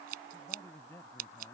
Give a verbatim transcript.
That body was dead for a time.